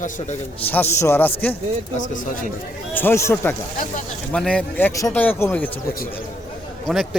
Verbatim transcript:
সাতশো আর আজকে আজকে ছয়শো টাকা, মানে একশো টাকা কমে গেছে প্রতি অনেকটা।